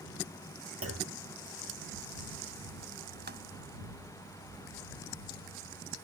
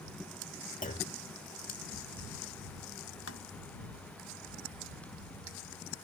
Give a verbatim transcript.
(no speech)